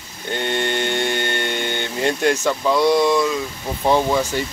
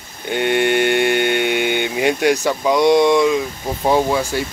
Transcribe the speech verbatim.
Eh, mi gente de El Salvador, por favor, voy a seguir